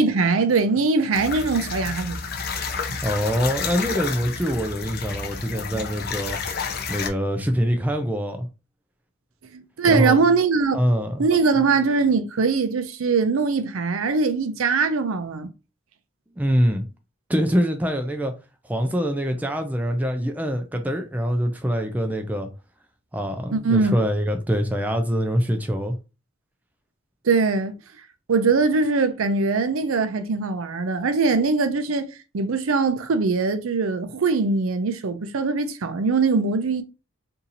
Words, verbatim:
一排，对，捏一排那种小鸭子。哦，那那个模具我有印象了，我之前在那个那个视频里看过。然对，然后后那个嗯，那个的话，就是你可以就是弄一排，而且一夹就好了。嗯，对，就是它有那个黄色的那个夹子，然后这样一摁，咯噔儿，然后就出来一个那个啊，就出嗯，来一个对小鸭子那种雪球。对，我觉得就是感觉那个还挺好玩儿的，而且那个就是你不需要特别就是会捏，你手不需要特别巧，你用那个模具一